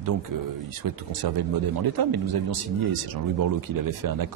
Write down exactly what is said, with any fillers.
Donc euh, il souhaite conserver le modem en l'état, mais nous avions signé, et c'est Jean-Louis Borloo qui l'avait fait, un accord